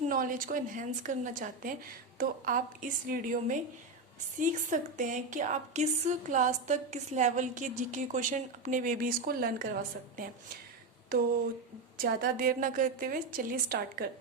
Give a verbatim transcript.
Knowledge को enhance करना चाहते हैं तो आप इस वीडियो में सीख सकते हैं कि आप किस क्लास तक किस लेवल के जीके क्वेश्चन अपने बेबीज़ को लर्न करवा सकते हैं। तो ज़्यादा देर ना करते हुए चलिए स्टार्ट कर